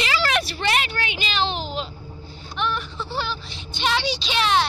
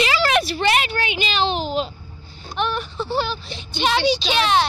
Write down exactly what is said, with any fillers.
camera's red right now. Oh, Tabby Cat.